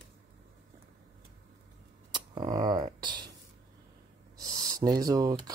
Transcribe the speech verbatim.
Alright. Sneasel